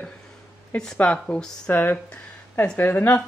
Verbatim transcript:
it sparkles, so that's better than nothing.